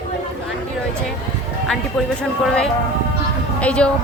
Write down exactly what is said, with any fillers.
Aunty রয়েছে, aunty পরিবেশন করবে। এই যে